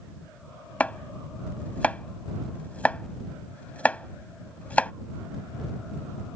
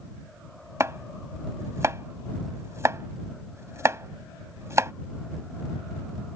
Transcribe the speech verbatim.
(no speech)